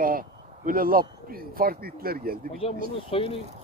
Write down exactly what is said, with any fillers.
Böyle laf farklı itler geldi. Hocam bunun soyunu